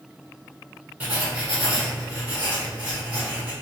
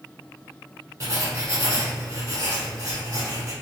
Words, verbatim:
(no speech)